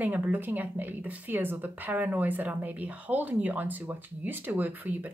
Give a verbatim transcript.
thing of looking at maybe the fears or the paranoias that are maybe holding you onto what used to work for you but